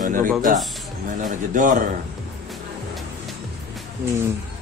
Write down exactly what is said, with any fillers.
Bagus. Mana jedor. Hmm.